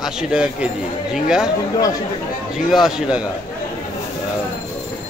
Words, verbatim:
আশি টাকা কেজি। ঝিঙ্গা ঝিঙ্গা আশি টাকা ঝিঙ্গা আশি টাকা।